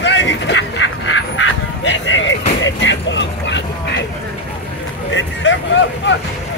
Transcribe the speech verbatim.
That nigga get that motherfucker. Get that motherfucker.